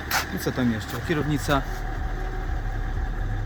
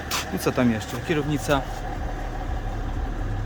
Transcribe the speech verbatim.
I co tam jeszcze? Kierownica